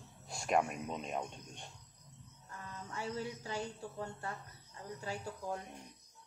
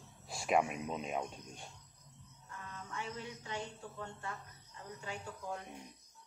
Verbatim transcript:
scamming money out of us? Um, I will try to contact, I will try to call